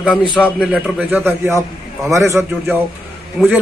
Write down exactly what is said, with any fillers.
आगामी साहब ने लेटर भेजा था कि आप हमारे साथ जुड़ जाओ। मुझे